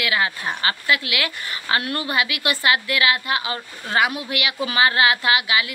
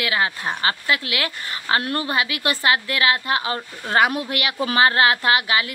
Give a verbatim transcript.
दे रहा था। अब तक ले अन्नू भाभी को साथ दे रहा था और रामू भैया को मार रहा था, गाली